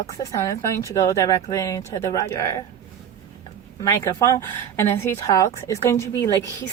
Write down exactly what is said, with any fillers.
The sound is going to go directly into the regular microphone, and as he talks, it's going to be like he's